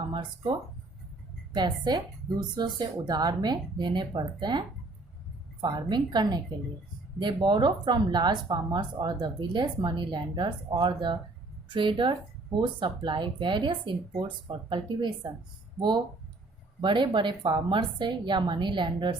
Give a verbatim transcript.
Commerce को पैसे दूसरों से उधार में लेने पड़ते हैं फार्मिंग करने के लिए। दे बोरो फ्रॉम लार्ज फार्मर्स और द विलेज मनी लैंडर्स और the traders who supply various inputs for cultivation. वो बड़े बड़े फार्मर्स से या मनी लैंडर्स